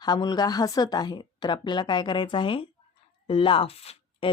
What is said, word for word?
हा मुलगा हसत आहे, तर आपल्याला काय करायचं आहे? लाफ,